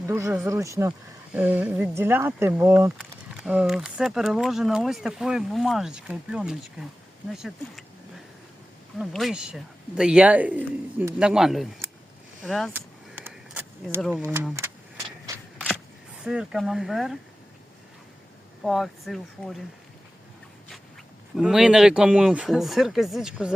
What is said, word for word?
Дуже зручно відділяти, бо все переложено ось такою бумажечкою, пленочкою. Значить, ну, ближче. Да я нормально. Раз. І зроблено. Сир камамбер по акції у Форі. Ми не рекламуємо Фор. Сир косичку